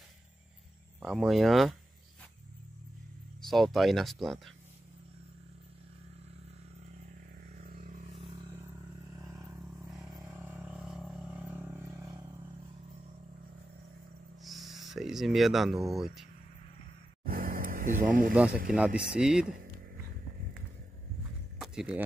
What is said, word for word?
Amanhã soltar aí nas plantas. Seis e meia da noite. Fiz uma mudança aqui na descida. Tirei